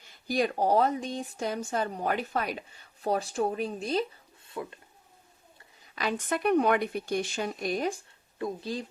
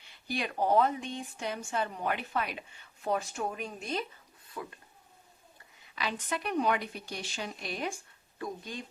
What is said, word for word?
Here all these stems are modified for storing the food. And second modification is to give